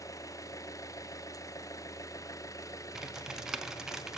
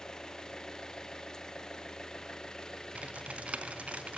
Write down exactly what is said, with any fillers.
(no speech)